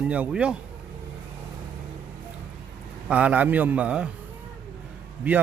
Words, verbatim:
냐고요? 아, 라미 엄마. 미안.